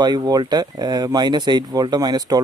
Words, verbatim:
five volt, uh, minus eight volt, minus twelve